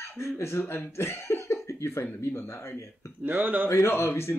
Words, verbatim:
Is it, and you find the meme on that, aren't you? No, no. Oh, you not? Oh, have you seen